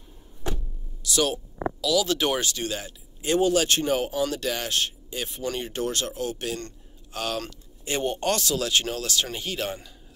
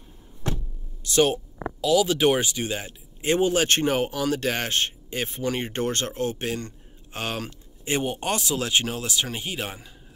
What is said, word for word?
So all the doors do that. It will let you know on the dash if one of your doors are open. Um, it will also let you know, let's turn the heat on.